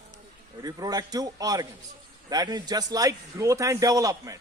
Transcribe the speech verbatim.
reproductive organs. That means just like growth and development.